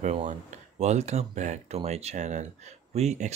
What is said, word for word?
everyone, welcome back to my channel. We